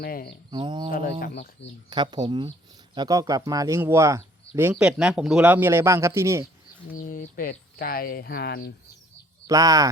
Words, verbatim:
แม่ก็เลยกลับมาคืนครับผมแล้วก็กลับมาเลี้ยงวัวเลี้ยงเป็ดนะผมดูแล้วมีอะไรบ้างครับที่นี่มีเป็ดไก่ห่านปลา